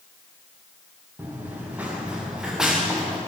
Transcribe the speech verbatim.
(no speech)